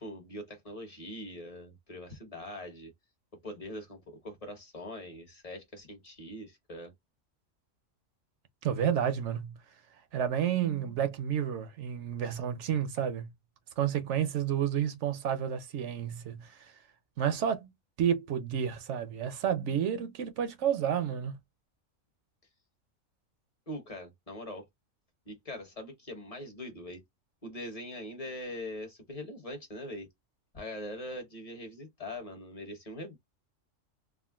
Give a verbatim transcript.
tipo, biotecnologia, privacidade, o poder das corpo- corporações, ética científica. É verdade, mano. Era bem Black Mirror em versão teen, sabe? As consequências do uso irresponsável da ciência. Não é só ter poder, sabe? É saber o que ele pode causar, mano. Uh, cara, na moral. E, cara, sabe o que é mais doido, velho? O desenho ainda é super relevante, né, velho? A galera devia revisitar, mano. Merecia um